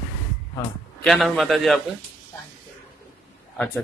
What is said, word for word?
हाँ, क्या नाम है माता जी आपका? अच्छा।